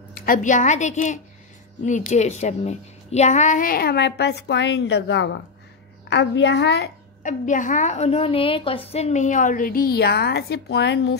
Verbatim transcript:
अब यहाँ देखें नीचे स्टेप में यहाँ है हमारे पास पॉइंट लगा हुआ। अब यहाँ अब यहाँ उन्होंने क्वेश्चन में ही ऑलरेडी यहाँ से पॉइंट मूव